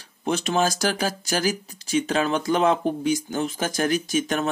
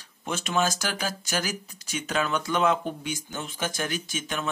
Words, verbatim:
postmaster का चरित्र चित्रण मतलब आपको उसका चरित्र चित्रण